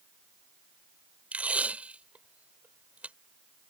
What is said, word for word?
(no speech)